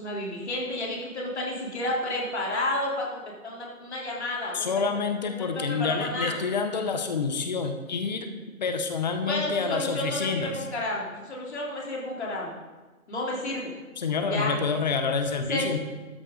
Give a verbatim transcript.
Una dirigente, ya vi que usted no está ni siquiera preparado para contestar una, una llamada. Solamente porque no le, le estoy dando la solución, ir personalmente bueno, a las oficinas. No solución no me sirve un carajo. No me sirve. Señora, ya. No le puedo regalar el servicio. Sí.